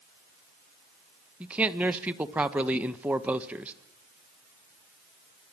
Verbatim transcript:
You can't nurse people properly in four posters.